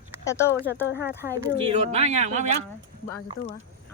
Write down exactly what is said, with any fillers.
จะโตจะโตท่าไทยวิวขี่รถมาอย่างมาไหมบ่เอาจะโตวะ